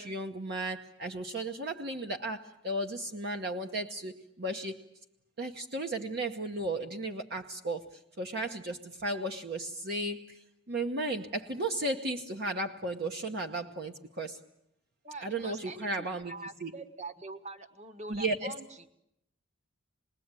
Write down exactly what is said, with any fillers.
young man, and she was short. She was not telling me that ah, there was this man that wanted to, but she like stories I didn't even know, I didn't even ask of. She was trying to justify what she was saying. My mind, I could not say things to her at that point or show her at that point because Why? I don't know what Because she would care anything about me I to have say. said that they would have, they would have Yes, gone to.